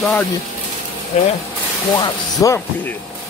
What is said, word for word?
carne é com a Zamp.